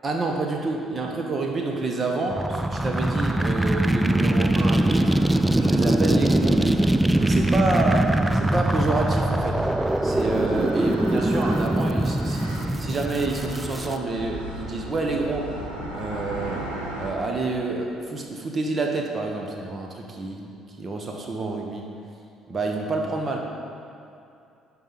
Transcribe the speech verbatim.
Ah non, pas du tout. Il y a un truc au rugby, donc les avants, ce que je t'avais dit, euh, le numéro un à douze, je les appelle les gros. C'est pas, c'est pas péjoratif en fait. C'est, euh, et bien sûr, un avant, il- si, si- si jamais ils sont tous ensemble et ils disent ouais les gros, euh, euh, allez, euh, fous- foutez-y la tête par exemple, c'est un truc qui, qui ressort souvent au rugby, bah ils vont pas le prendre mal.